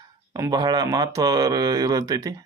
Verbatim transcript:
ಬಹಳ ಮಹತ್ವ ಇರುತ್ತೈತಿ.